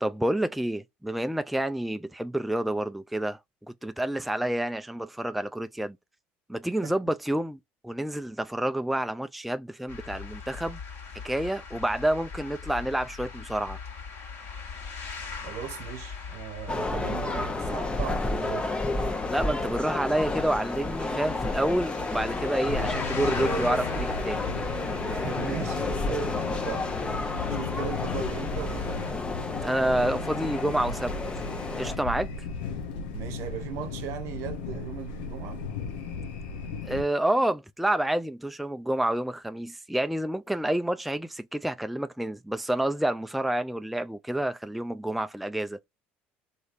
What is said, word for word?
طب باقول لك إيه، بما إنك يعني بتحب الرياضة برضه وكده، وكنت بتقلِّس عليّا يعني عشان باتفرّج على كورة يد، ما تيجي نضبّط يوم وننزل نتفرّجوا بقى على ماتش يد فاهم، بتاع المنتخب حكاية، وبعدها ممكن نطلع نلعب شوية مصارعة. خلاص ماشي. لأ، ما أنت بالراحة عليّا كده وعلّمني فاهم، في الأول وبعد كده إيه، عشان تجُر رجلي وأعرف أجيب تاني. أنا فاضي جمعة وسبت، قشطة معاك؟ ماشي، هيبقى في ماتش يعني يد يوم الجمعة؟ آآ آه، بتتلعب عادي متوشة يوم الجمعة ويوم الخميس، يعني ز ممكن أي ماتش هييجي في سكتي هاكلمك ننزل، بس أنا قصدي على المصارعة يعني واللعب وكده خلّيه يوم الجمعة في الأجازة.